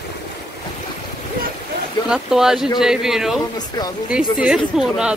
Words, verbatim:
Na tatuagem de J V virou. Terceiro morado.